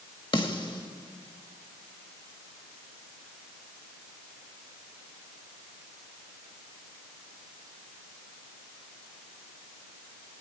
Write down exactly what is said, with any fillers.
(no speech)